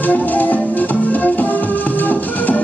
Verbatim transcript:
(no speech)